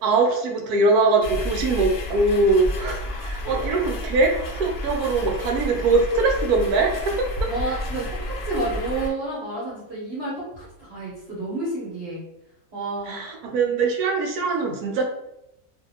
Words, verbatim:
아홉 시부터 일어나가지고 조식 먹고 막 이렇게 계획적으로 막 다니는 게 더 스트레스던데? 와 진짜 똑같이 말 너랑 말해서 진짜 이 말 똑같이 다 해. 진짜 너무 신기해. 와. 아 근데 휴양지 싫어하는 건 진짜